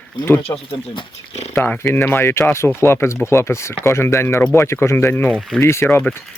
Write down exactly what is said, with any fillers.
Він не має часу цим займатися. Так, він не має часу, хлопець, бо хлопець кожен день на роботі, кожен день ну, в лісі робить.